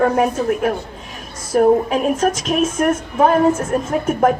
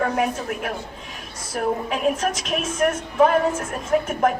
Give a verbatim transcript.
or mentally ill. So, and in such cases, violence is inflicted by